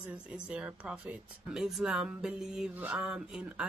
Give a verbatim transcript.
Is, is there a prophet? Islam believe um, in